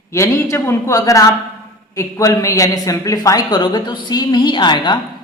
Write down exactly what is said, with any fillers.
यानी जब उनको अगर आप इक्वल में यानी सिंप्लीफाई करोगे तो सेम ही आएगा।